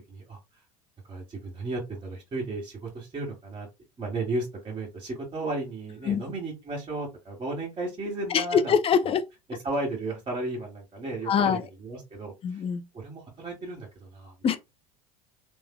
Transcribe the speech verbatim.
時に、あ、なんか自分何やってんだろう、一人で仕事してるのかなって。まあね、ニュースとか見ると仕事終わりにね、飲みに行きましょうとか、忘年会シーズンだなんてこう、ね、騒いでるサラリーマンなんかね、よくテはい。レビで見ますけど、うんうん。俺も働いてるんだけどなみたいな。